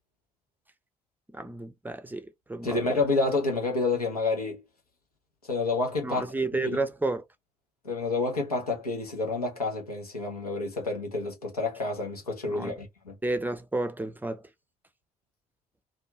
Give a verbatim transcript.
Ah, beh, sì, Cioè, ti è mai probabile. capitato, ti è mai capitato che magari sei andato da qualche No, parte, sì, teletrasporto. sei andato da qualche parte a piedi, stai tornando a casa e pensi, mamma mia, vorrei sapermi teletrasportare a casa, mi scoccio No, l'ultima te- minuta. teletrasporto, infatti.